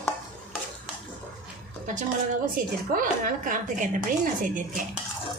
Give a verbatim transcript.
பச்சை மிளகாவும் சேர்த்திருக்கோம். அதனால் காரத்துக்கு ஏற்றபடி நான் சேர்த்திருக்கேன்.